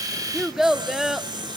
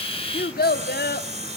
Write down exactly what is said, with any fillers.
You go, girl.